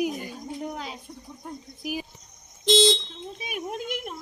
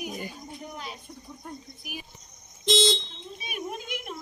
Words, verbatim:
Sí.